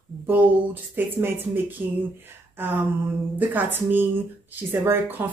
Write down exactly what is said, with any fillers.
bold, statement making. Um, look at me. She's a very confident